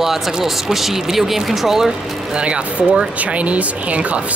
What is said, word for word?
Uh, it's like a little squishy video game controller. And then I got four Chinese handcuffs.